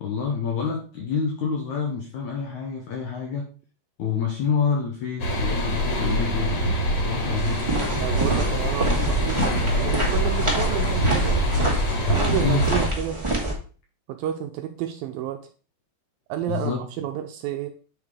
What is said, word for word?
والله ما بقولك جيل كله صغير مش فاهم اي حاجه في اي حاجه، وماشيين ورا الفيس والسوشيال ميديا. ما بقول لك انا واحد صاحبي يعني كنا بنتكلم كده في مره، قاعد بنهزر كده. قلت له انت ليه بتشتم دلوقتي؟ قال لي لا انا ما اعرفش بالظبط. الاغنيه الاساسيه ايه.